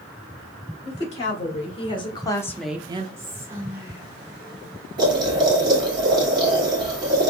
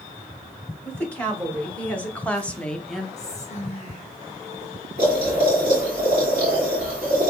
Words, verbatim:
With the cavalry, he has a classmate, and